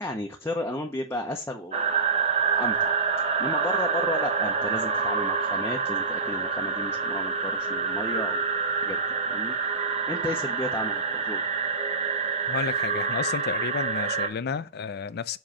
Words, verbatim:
يعني اختيار الألوان بيبقى أسهل وأمتع. إنما برّه، برّه لأ، أنت لازم تتعامل مع خامات، لازم تتأكد إن الخامة دي مش عمرها ما تطرّش من المَيّة أو الحاجات دي فاهمني؟ أنت إيه سلبيات عملك كشغل؟ هاقول لك حاجة، إحنا أصلًا تقريبًا شغلنا آآ نفس